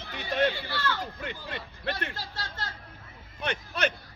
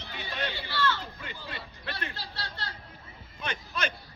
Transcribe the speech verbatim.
Ти та як ти весь тут, прийд, прийд, мети! Ай, ай!